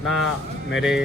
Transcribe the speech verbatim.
ना मेरे